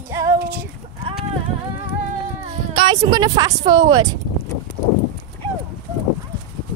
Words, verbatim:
Guys, I'm going to fast forward.